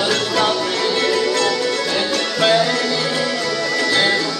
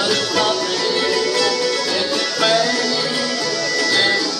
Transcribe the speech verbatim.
(no speech)